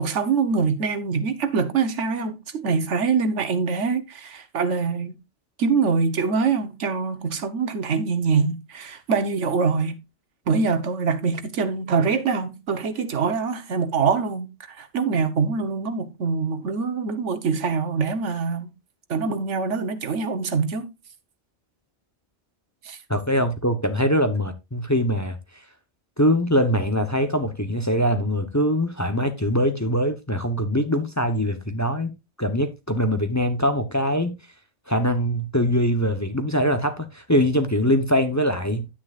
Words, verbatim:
Cuộc sống của người Việt Nam cảm giác áp lực quá là sao phải hông? Suốt ngày phải lên mạng để, gọi là, kiếm người chửi bới hông? Cho cuộc sống thanh thản nhẹ nhàng. Bao nhiêu vụ rồi, bữa giờ tôi đặc biệt ở trên Threads đó hông, tôi thấy cái chỗ đó là một ổ luôn, lúc nào cũng luôn luôn có một, ừm, một đứa đứng mũi chịu sào để mà tụi nó bưng nhau ra đó tụi nó chửi nhau um sùm trước. Thật đấy hông? Tôi cảm thấy rất là mệt khi mà cứ lên mạng là thấy có một chuyện gì nó xảy ra là mọi người cứ thoải mái chửi bới, chửi bới mà không cần biết đúng sai gì về việc đó ấy. Cảm giác cộng đồng người Việt Nam có một cái khả năng tư duy về việc đúng sai rất là thấp á. Ví dụ như trong chuyện Liêm Phan với lại